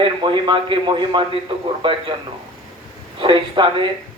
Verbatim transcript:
মহিমাকে মহিমান্বিত করবার জন্য সেই স্থানে